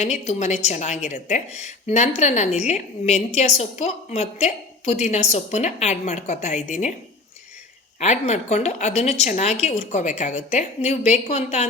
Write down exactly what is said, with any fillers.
ತುಂಬಾ ಚೆನ್ನಾಗಿರುತ್ತೆ. ನಂತರ ನಾನಿಲ್ಲಿ ಮೆಂತ್ಯ ಸೊಪ್ಪು ಮತ್ತು ಪುದೀನ ಸೊಪ್ಪನ್ನ ಆ್ಯಡ್ ಮಾಡ್ಕೊತಾ ಇದ್ದೀನಿ. ಆ್ಯಡ್ ಮಾಡಿಕೊಂಡು ಅದನ್ನು ಚೆನ್ನಾಗಿ ಹುರ್ಕೋಬೇಕಾಗುತ್ತೆ. ನೀವು ಬೇಕು ಅಂತ